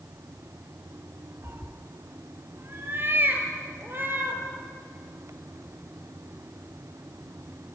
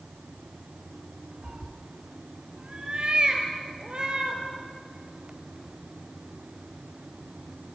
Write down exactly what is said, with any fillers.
(no speech)